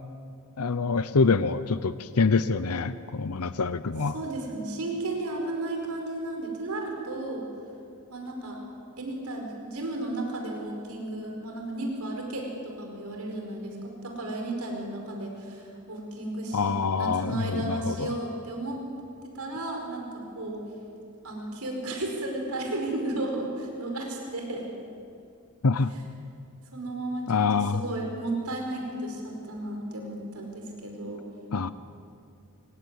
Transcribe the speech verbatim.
あの、人でもちょっと危険ですよね。この真夏歩くのは。そうですよね。真剣に危ない感じなんで。ってなると、まあなんか、エニタイム、ジムの中でウォーキング、まあなんか妊婦歩けとかも言われるじゃないですか。だからエニタイムの中でウォーキングし、夏ああ、なるほど、の間はなるほど。しようって思ってたら、なんかこう、あの、休憩するタイミングを逃して、そのままちょっとすあごいもったいないことしちゃったなって思ったんですけど、あ、あ